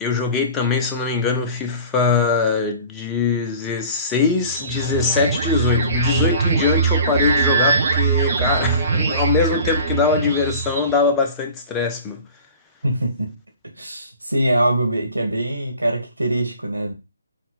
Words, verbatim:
Eu joguei também, se eu não me engano, FIFA dezesseis, dezessete, dezoito. Do dezoito em diante eu parei de jogar porque, cara, ao mesmo tempo que dava diversão, dava bastante estresse, meu. Sim, é algo bem- que é bem característico, né?